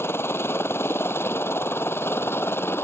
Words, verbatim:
(no speech)